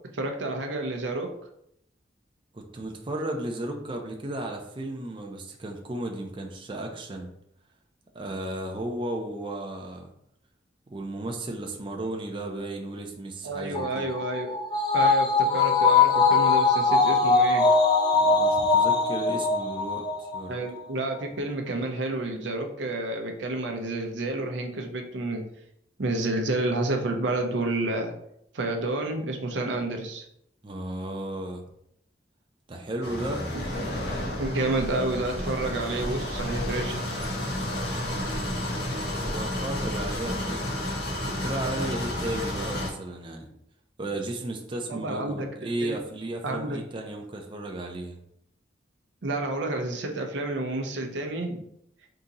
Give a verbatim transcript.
اتفرجت على حاجة لجاروك؟ كنت متفرج لزاروك قبل كده على فيلم، بس كان كوميدي مكانش أكشن. آه هو و... والممثل الأسمراني ده باين ويل سميث حاجة زي ايوه كده. ايوه ايوه ايوه افتكرت اعرف الفيلم ده بس نسيت اسمه ايه. مش متذكر اسمه دلوقتي برضه. أيوة. لا، في فيلم كمان حلو لجاروك، آه، بيتكلم عن الزلزال وراح ينقذ بنته من من الزلزال اللي حصل في البلد والفيضان، اسمه سان اندرس. آه ده حلو ده. جامد قوي ده، اتفرج عليه بص هيفرش. واتفرج عليه قبل كده. اتفرج عليه ايه تاني بقى مثلا يعني؟ آه، جيسون ستاثام طبعا بقى، عندك ايه أف- فيلم، ليه أفلام ايه عندك. تانية ممكن أتفرج عليها؟ لا انا هقول لك على ست افلام لممثل تاني.